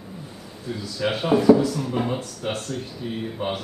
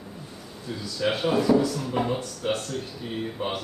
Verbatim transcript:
Dieses Herrschaftswissen benutzt, dass sich die Basis